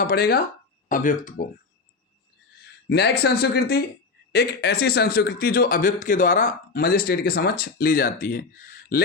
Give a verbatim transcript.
पड़ेगा अभियुक्त को। न्यायिक संस्वीकृति एक ऐसी संस्वीकृति जो अभियुक्त के द्वारा मजिस्ट्रेट के समक्ष ली जाती है।